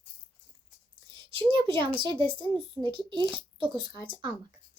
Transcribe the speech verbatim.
Şimdi yapacağımız şey destenin üstündeki ilk dokuz kartı almak.